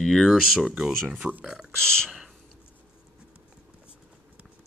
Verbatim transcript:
years, so it goes in for X.